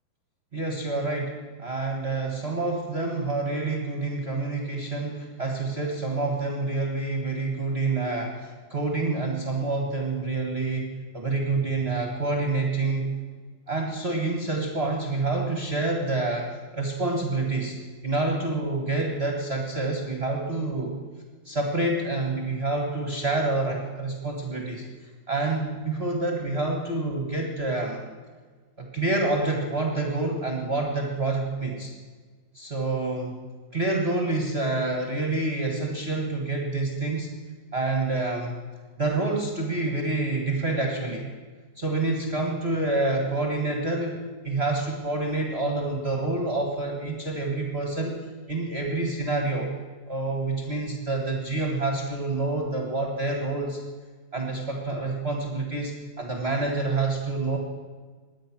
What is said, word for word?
Yes, you are right. And uh, some of them are really good in communication, as you said, some of them really very good in uh, coding, and some of them really uh, very good in uh, coordinating. And so, in such points, we have to share the responsibilities. In order to get that success, we have to separate and we have to share our responsibilities. And before that, we have to get um, a clear object, what the goal and what that project means. So clear goal is uh, really essential to get these things, and um, the roles to be very defined actually. So when it's come to a coordinator, he has to coordinate all the, the role of uh, each and every person in every scenario, uh, which means that the GM has to know the what their roles and respect responsibilities, and the manager has to know